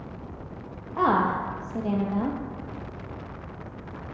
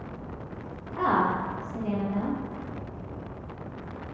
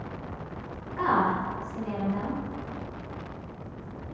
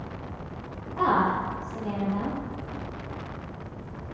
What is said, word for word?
Ah, cinema.